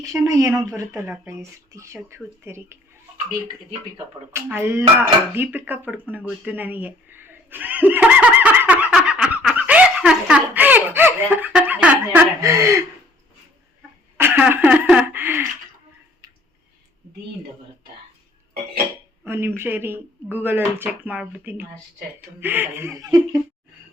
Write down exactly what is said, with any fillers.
ದೀಕ್ಷಾನ ಏನೋ ಬರುತ್ತಲ್ಲ ಗೈಸ್, ದೀಕ್ಷಾ ತೂತರಿಗೆ ದೀಪಿಕಾ ಪಡುಕೋಣೆ ಅಲ್ಲ, ದೀಪಿಕಾ ಪಡುಕೋಣೆ ಗೊತ್ತು ನನಗೆ. ದೀಯಿಂದ ಬರುತ್ತಾ? ಒಂದು ನಿಮಿಷ ಇರಿ, ಗೂಗಲಲ್ಲಿ ಚೆಕ್ ಮಾಡ್ಬಿಡ್ತೀನಿ ಅಷ್ಟೇ. ತುಂಬ